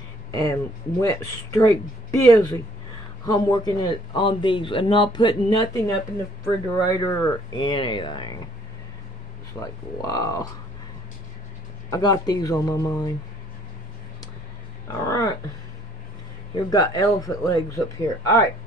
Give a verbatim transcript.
and went straight busy. I'm working on these and not putting nothing up in the refrigerator or anything. It's like, wow. I got these on my mind. Alright. You've got elephant legs up here. Alright.